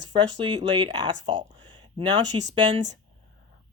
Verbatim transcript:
freshly laid asphalt. Now she spends